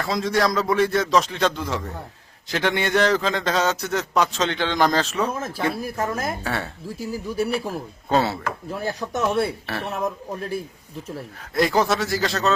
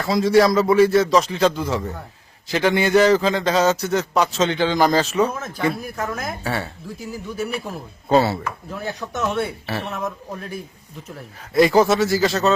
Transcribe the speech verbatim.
এখন যদি আমরা বলি যে দশ লিটার দুধ হবে, সেটা নিয়ে যায় ওখানে দেখা যাচ্ছে যে পাঁচ ছয় লিটারে নামে আসলো, জার্নির কারণে দুই তিন দিন দুধ এমনি কম হবে কম হবে যখন এক সপ্তাহ হবে তখন আবার অলরেডি দুধ চলে আসবে। এই কথাটা জিজ্ঞাসা করা